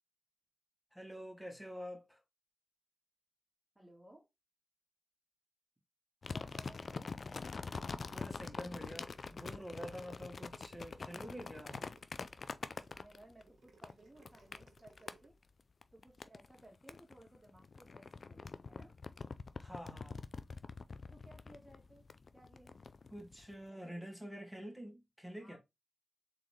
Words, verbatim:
Hello, कैसे हो आप? हेलो। और बताओ क्या कर रहे हो? बस एकदम बढ़िया। बोर हो रहा था मैं तो कुछ खेलोगे क्या? हाँ यार, मैं तो खुद पढ़ रही हूँ असाइनमेंट्स कर करके। तो कुछ ऐसा करते हैं जो थोड़ा सा दिमाग को फ्रेश करे, है ना? हाँ हाँ। तो क्या किया जाए फिर? क्या गेम? कुछ रिडल्स वगैरह खेलते खेले क्या? हाँ,